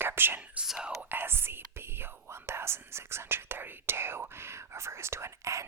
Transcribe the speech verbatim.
Caption: so S C P one thousand six hundred thirty-two refers to an N